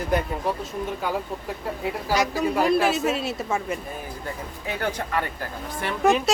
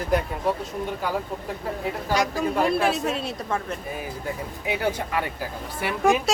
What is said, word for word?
দেখেন কত সুন্দর কালার প্রত্যেকটা, এটার কালার একদম হোম ডেলিভারি নিতে পারবেন। এই দেখেন এটা হচ্ছে আরেকটা কালার, সেম প্রিন্ট